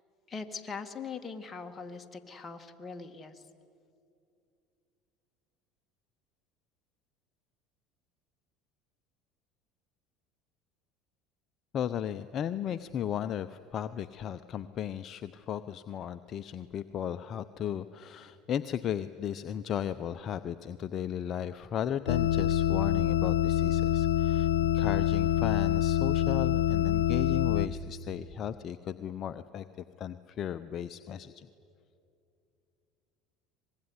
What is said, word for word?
It's fascinating how holistic health really is. Totally. And it makes me wonder if public health campaigns should focus more on teaching people how to integrate these enjoyable habits into daily life rather than just warning about diseases. Encouraging fun, social, and engaging ways to stay healthy could be more effective than fear based messaging.